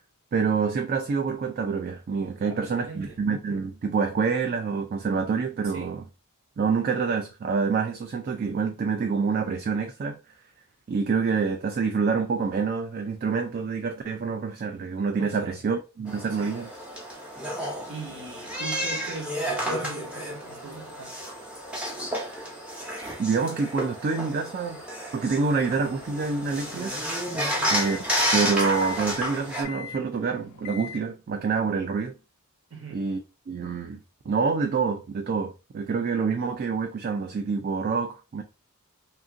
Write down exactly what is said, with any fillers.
pero siempre ha sido por cuenta propia. Ni- que hay personas que se Entiendo. meten tipo a escuelas o conservatorios, Sí, pero no, nunca he tratado eso. Además, eso siento que igual te mete como una presión extra y creo que te hace disfrutar un poco menos el instrumento, dedicarte de forma profesional, que uno tiene esa sí. presión de hacerlo bien. No. ¿Y tú qué crees? Yeah, Dime. totally get that. Digamos que cuando estoy en mi casa, porque tengo una guitarra acústica y una eléctrica, eh, pero cuando estoy en mi casa suelo, suelo tocar con la acústica, más que nada por el ruido. Ujú. Y, y, mm, no, de todo, de todo. Eh, Creo que lo mismo que voy escuchando, así tipo rock,